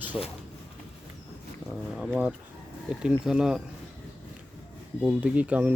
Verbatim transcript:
আমার এই তিনখানা বলতে কি কামিন